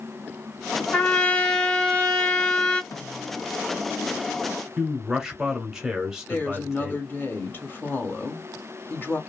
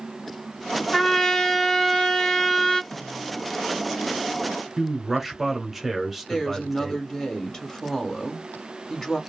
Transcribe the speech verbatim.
Two rush-bottom chairs stood by the table. There's another day to follow. He dropped